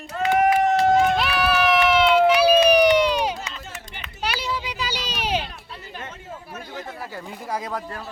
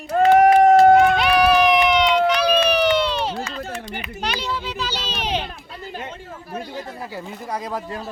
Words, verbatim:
Music আগে বাজছে।